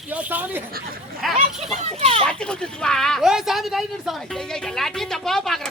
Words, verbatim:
யோ சாமி பத்தி குத்துவா ஓ சாமி கை நிடு சாமி எல்லாத்தையும் தப்பா பாக்குற